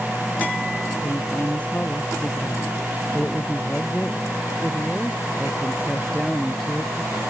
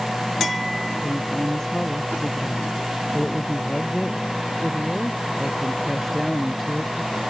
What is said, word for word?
So you find this hole, dig it out. But it would be right here, over here, I can press down into it.